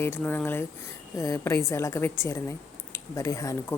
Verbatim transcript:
ആയിരുന്നു ഞങ്ങൾ പ്രൈസുകളൊക്കെ വെച്ചിരുന്നത്. അപ്പോൾ റിഹാനക്കും